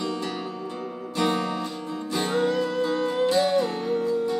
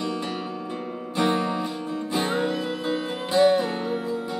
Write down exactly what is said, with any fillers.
(no speech)